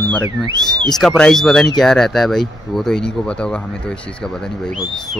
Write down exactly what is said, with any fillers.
सोनमर्ग में। इसका प्राइस पता नहीं क्या रहता है भाई, वो तो इन्हीं को पता होगा, हमें तो इस चीज़ का पता नहीं भाई।